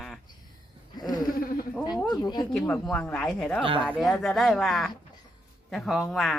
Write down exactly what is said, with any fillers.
เออโอ้ยกูคือกินหมกม่วงหลายแท้เด้อว่าเดี๋ยวจะได้ว่าเจ้าของว่า